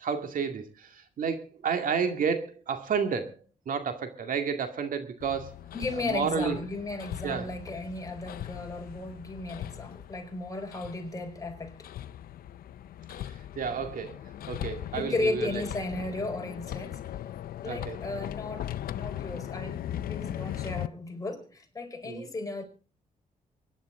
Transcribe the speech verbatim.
how to say this, like i i get offended, not affected, I get offended because Give me an example. morally, Give me an example, yeah. like any other girl or boy. Give me an example. Like more, how did that affect? Yeah, okay, okay, I To will give create you any like, scenario or instance, like okay, uh, not not yours. I please don't share about yours. Like any mm, scenario